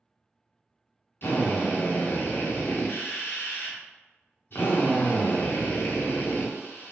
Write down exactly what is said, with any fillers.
(no speech)